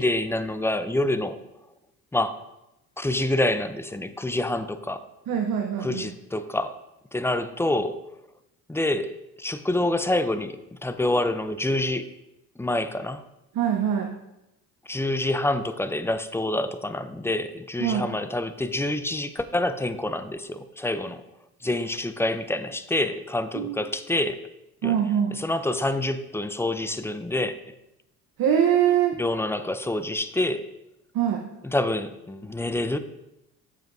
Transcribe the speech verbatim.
でなのが夜のまあくじぐらいなんですよね。くじはんとかはいはいはくい。じとかってなると、で食堂が最後に食べ終わるのがじゅうじまえかな。はいはじゅうじはんとかでラストオーダーとかなんで、10い。時は半はまで食べてじゅういちじから点呼なんですよ。最後の全員集会みたいなして監督が来て、い。うんでその後さんじゅっぷん掃除するんで、うん。へえ。寮の中掃除して、は多分寝れる